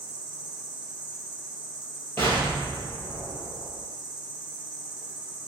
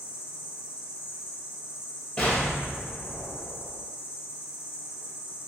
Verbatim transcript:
(no speech)